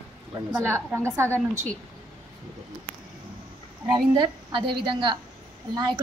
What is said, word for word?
వాళ్ళ రంగసాగర్ నుంచి రవీందర్, అదేవిధంగా నాయకులు